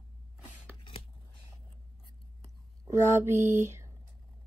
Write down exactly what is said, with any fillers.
Robbie